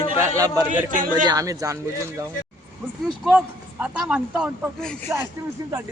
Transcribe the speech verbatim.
त्याला burger king मध्ये आम्ही जाणबुजून जाऊ आता म्हणतो म्हणतो की आईस्क्रीम साठी